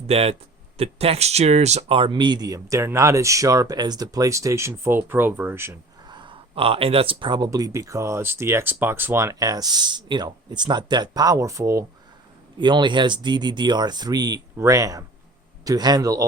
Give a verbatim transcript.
that the textures are medium. They're not as sharp as the PlayStation four Pro version. Uh, and that's probably because the Xbox One S, you know, it's not that powerful. It only has D D D R three RAM to handle all